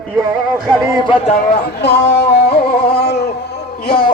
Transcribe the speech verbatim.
Ya Khalifatar Rahman, ya